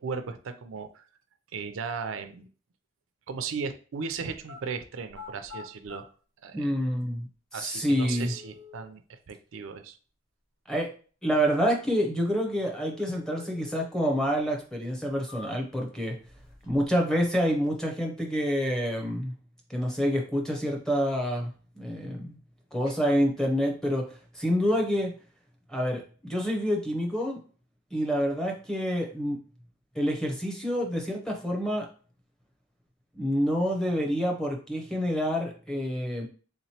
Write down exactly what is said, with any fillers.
cuerpo está como eh, ya en, como si es, hubieses hecho un preestreno, por así decirlo. Mm, así sí. que no sé si es tan efectivo eso. Hay, la verdad es que yo creo que hay que centrarse quizás como más en la experiencia personal, porque muchas veces hay mucha gente que, que no sé, que escucha ciertas eh, cosas en internet, pero sin duda que, a ver, yo soy bioquímico y la verdad es que el ejercicio de cierta forma no debería por qué generar eh,